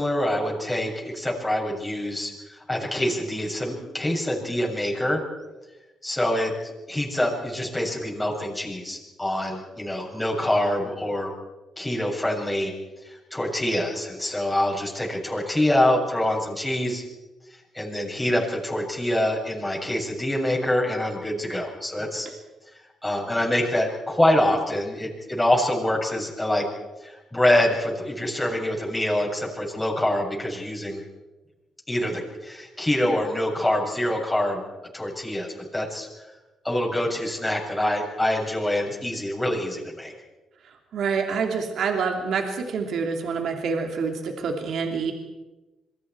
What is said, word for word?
I would take, except for I would use, I have a quesadilla, some quesadilla maker. So it heats up, it's just basically melting cheese on, you know, no carb or keto friendly tortillas. And so I'll just take a tortilla out, throw on some cheese, and then heat up the tortilla in my quesadilla maker, and I'm good to go. So that's, uh, and I make that quite often. It, it also works as a, like bread for if you're serving it with a meal, except for it's low carb because you're using either the keto or no carb, zero carb tortillas. But that's a little go-to snack that I, I enjoy, and it's easy, really easy to make. Right. I just, I love Mexican food is one of my favorite foods to cook and eat.